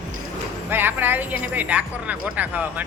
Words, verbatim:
ભાઈ આપણે આવી ગયા છે ભાઈ ડાકોરના ગોટા ખાવા માટે.